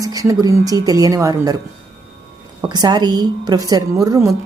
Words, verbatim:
శిక్షణ గురించి తెలియని వారు ఉండరు. ఒకసారి ప్రొఫెసర్ ముర్రు